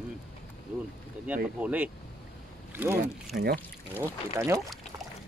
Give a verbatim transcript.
Hmm. Yun, kita niyan pag huli. Yun. Ayan nyo? Oo, kita nyo?